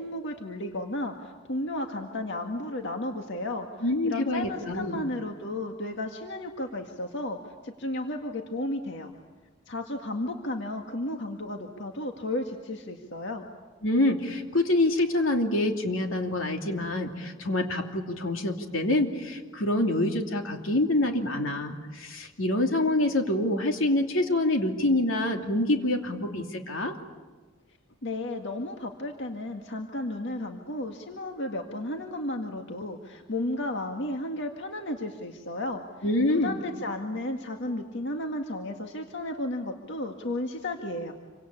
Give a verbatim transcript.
페이스북을 돌리거나 동료와 간단히 안부를 나눠보세요. 음, 이런 짧은 해봐야겠다. 습관만으로도 뇌가 쉬는 효과가 있어서 집중력 회복에 도움이 돼요. 자주 반복하면 근무 강도가 높아도 덜 지칠 수 있어요. 음, 꾸준히 실천하는 게 중요하다는 건 알지만 정말 바쁘고 정신없을 때는 그런 여유조차 갖기 힘든 날이 많아. 이런 상황에서도 할 수 있는 최소한의 루틴이나 동기부여 방법이 있을까? 네, 너무 바쁠 때는 잠깐 눈을 감고 심호흡을 몇 번 하는 것만으로도 몸과 마음이 한결 편안해질 수 있어요. 음. 부담되지 않는 작은 루틴 하나만 정해서 실천해 보는 것도 좋은 시작이에요.